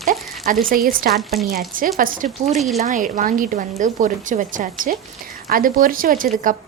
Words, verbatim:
அது செய்ய ஸ்டார்ட் பண்ணியாச்சு. ஃபஸ்ட்டு பூரியெலாம் வாங்கிட்டு வந்து பொரித்து வச்சாச்சு. அது பொரித்து வச்சதுக்கப்புறம்